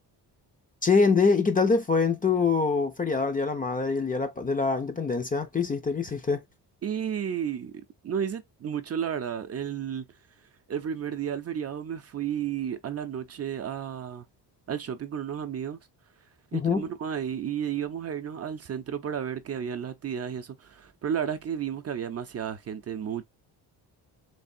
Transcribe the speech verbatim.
Che, Ende, ¿y qué tal te fue en tu feriado, el Día de la Madre y el Día de la, de la Independencia? ¿Qué hiciste? ¿Qué hiciste? Y no hice mucho, la verdad. El, el primer día del feriado me fui a la noche a, al shopping con unos amigos y Ujú. estuvimos nomás ahí y íbamos a irnos al centro para ver qué había en las actividades y eso. Pero la verdad es que vimos que había demasiada gente,